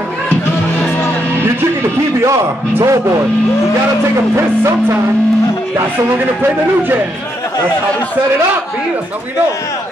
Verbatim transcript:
You're drinking the P B R, Tall Boy. You gotta take a piss sometime. That's when we're gonna play the new jam. That's how we set it up, B. That's how we know.